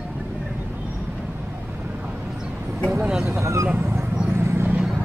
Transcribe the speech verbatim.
Ito na, nandun sa kabila.